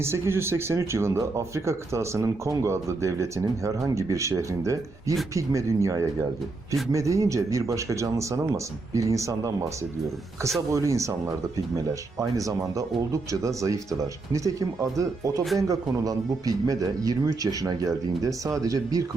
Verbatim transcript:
bin sekiz yüz seksen üç yılında Afrika kıtasının Kongo adlı devletinin herhangi bir şehrinde bir pigme dünyaya geldi. Pigme deyince bir başka canlı sanılmasın, bir insandan bahsediyorum. Kısa boylu insanlardı pigmeler. Aynı zamanda oldukça da zayıftılar. Nitekim adı Otobenga konulan bu pigme de yirmi üç yaşına geldiğinde sadece bir